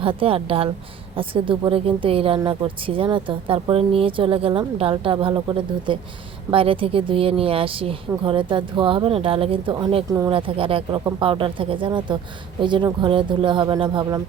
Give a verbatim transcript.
ভাতে আর ডাল। আজকে দুপুরে কিন্তু এই রান্না করছি জানো তো। তারপরে নিয়ে চলে গেলাম ডালটা ভালো করে ধুতে, বাইরে থেকে ধুয়ে নিয়ে আসি। ঘরে তো আর ধোয়া হবে না, ডালে কিন্তু অনেক নোংরা থাকে আর একরকম পাউডার থাকে জানো তো, ওই জন্য ঘরে ধুলে হবে না ভাবলাম।